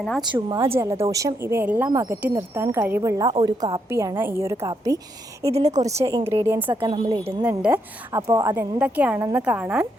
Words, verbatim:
ചുമ, ജലദോഷം ഇവയെല്ലാം അകറ്റി നിർത്താൻ കഴിവുള്ള ഒരു കാപ്പിയാണ് ഈ ഒരു കാപ്പി. ഇതിൽ കുറച്ച് ഇൻഗ്രീഡിയൻസ് ഒക്കെ നമ്മൾ ഇടുന്നുണ്ട്. അപ്പോൾ അതെന്തൊക്കെയാണെന്ന് കാണാൻ